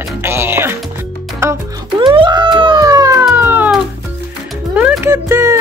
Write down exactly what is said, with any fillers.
Oh, wow! Look at this!